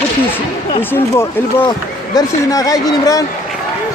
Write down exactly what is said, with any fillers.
Put his, his elbow, elbow. There's Nakai Imran.